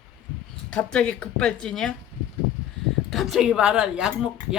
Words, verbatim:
갑자기 급발진이야? 갑자기 말할 약 먹